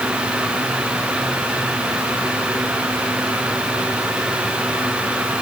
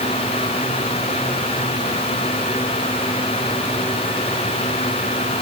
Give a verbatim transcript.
(no speech)